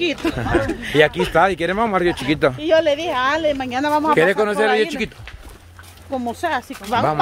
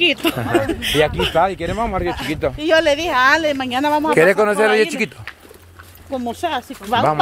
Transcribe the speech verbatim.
Y aquí está, y queremos un Mario chiquito. Y yo le dije, ah, mañana vamos a ¿Quieres conocer a Mario chiquito? Como sea, así. Vamos. Vamos.